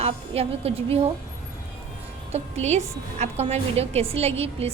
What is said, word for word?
आप या फिर कुछ भी हो, तो प्लीज़ आपको हमारी वीडियो कैसी लगी प्लीज़